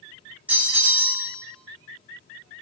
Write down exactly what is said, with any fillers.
(no speech)